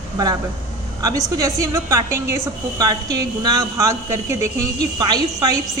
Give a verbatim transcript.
बराबर। अब इसको जैसे हम लोग काटेंगे, सबको काट के गुना भाग करके देखेंगे कि फाइव फाइव